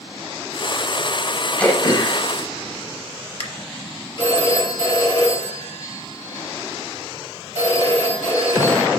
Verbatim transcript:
(no speech)